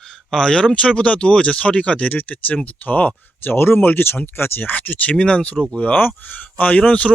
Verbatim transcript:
아, 여름철보다도 이제 서리가 내릴 때쯤부터 이제 얼음 얼기 전까지 아주 재미난 수로고요. 아, 이런 수로